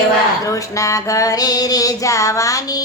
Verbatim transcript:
કૃષ્ણ ઘરે રે જવાની